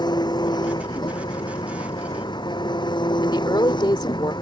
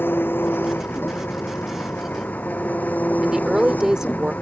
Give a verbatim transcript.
In the early days of work